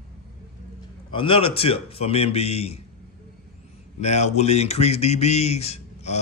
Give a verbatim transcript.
Another tip from N B E. Now, will it increase D Bs?